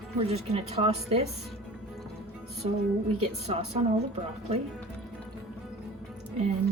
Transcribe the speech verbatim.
We're just going to toss this so we get sauce on all the broccoli. And